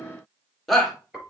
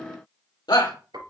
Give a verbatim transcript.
Ah!